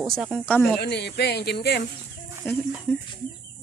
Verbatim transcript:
Usa akong kamot. Ano ni Ipe, kim-kim?